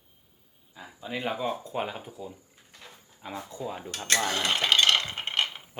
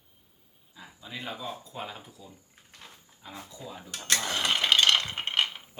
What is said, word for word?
อ่ะตอนนี้เราก็คั่วแล้วครับทุกคนเอามาคั่วดูครับว่ามันจะ